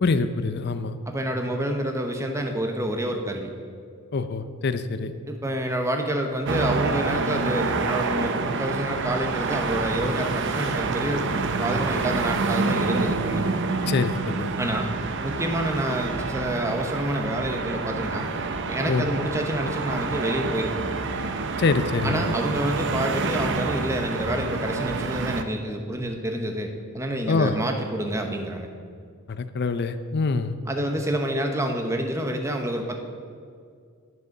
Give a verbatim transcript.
புரியுது, புரியுது. ஆமா. அப்ப என்னோட மொபைல்ங்கிற விஷயம் தான் எனக்கு இருக்கிற ஒரே ஒரு கருவி. ஓஹோ! சரி, சரி. இப்ப என்னோட வாடிக்கையாளருக்கு வந்து அவங்க நேரத்தில அது என்னோட முக்காவாசி நேரம் காலைங்கிறது அவங்களோட இரவு நேரம் மட்டும் எனக்கு ஒரு பெரிய பாதிப்பு உண்டாக்குற நாட்களாக தான் இருந்தது. சரி, சரி. ஆனா, முக்கியமான நான் சில அவசரமான வேலைகள்ல பார்த்தீங்கன்னா, எனக்கு அது முடிச்சாச்சுன்னு நெனச்சு நான் வந்து வெளிய போயிருவேன். சரி, சரி. ஆனா, அவங்க வந்து பாத்துட்டு அவங்க வந்து இல்ல எனக்கு இந்த வேலை இப்ப கடைசி நிமிஷத்துல தான் எனக்கு இது புரிஞ்சது, தெரிஞ்சது. அதனால நீங்க இத ஓ! மாத்தி குடுங்க அப்டிங்கிறாங்க. அட கடவுளே! ம். அது வந்து சில மணி நேரத்தில அவங்களுக்கு வெடிஞ்சிரும். வெடிஞ்சா அவங்களுக்கு ஒரு பத்